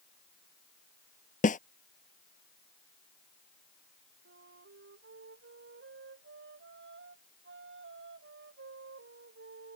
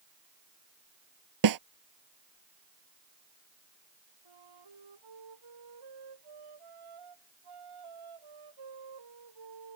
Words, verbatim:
(no speech)